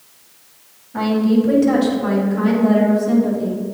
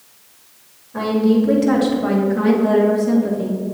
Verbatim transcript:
I am deeply touched by your kind letter of sympathy.